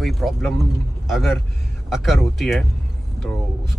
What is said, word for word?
कोई प्रॉब्लम अगर अकर होती है तो